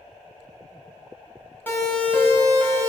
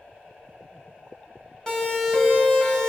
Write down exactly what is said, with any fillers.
(no speech)